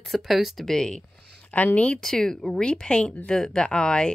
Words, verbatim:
it's supposed to be. I need to repaint the, the eye